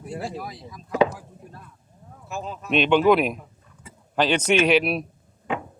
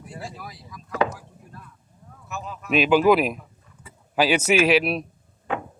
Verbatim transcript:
นี่เบิ่งดูนี่ให้เอฟซีเห็น